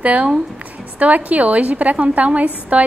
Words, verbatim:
Então, estou aqui hoje para contar uma história